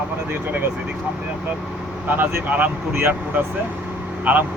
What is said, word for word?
সামনের দিকে চলে গেছে। এদিকে সামনে আপনার তানাজিম আরামপুর এয়ারপোর্ট আছে। আরামপুর